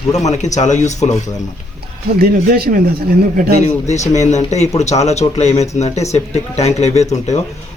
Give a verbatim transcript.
కూడా మనకి చాలా యూస్ఫుల్ అవుతుంది అన్నమాట. దీని ఉద్దేశం ఏంటంటే దీని ఉద్దేశం ఏంటంటే ఇప్పుడు చాలా చోట్ల ఏమవుతుందంటే సెప్టిక్ ట్యాంకులు ఏవైతే ఉంటాయో